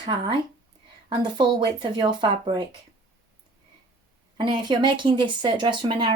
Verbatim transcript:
high and the full width of your fabric. And if you're making this uh, dress from an